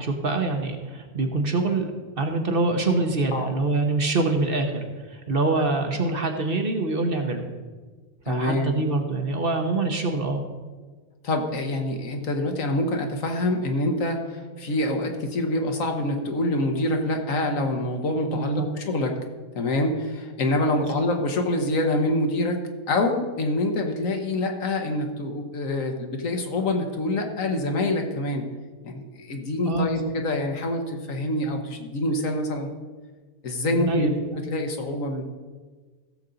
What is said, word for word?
شوف بقى يعني بيكون شغل عارف أنت اللي هو شغل زيادة، اللي هو يعني مش شغلي من الآخر، اللي هو شغل حد غيري ويقول لي اعمله، فحتى دي تمام. برضه يعني هو عمومًا الشغل آه. طب أ يعني أنت دلوقتي أنا ممكن أتفهم إن أنت في أوقات كتير بيبقى صعب إنك تقول لمديرك لأ، لو الموضوع متعلق بالضبط. بشغلك، تمام، إنما لو بالضبط. متعلق بشغل زيادة من مديرك أو إن أنت بتلاقي لأ، إنك تق آآ بتلاقي صعوبة إنك تقول لأ لزمايلك كمان، يعني ادّيني آه طيب بالضبط. كده يعني حاول تفهّمني أو تش تدّيني مثال مثلًا إزاي من ممكن ناحية يكون بتلاقي صعوبة من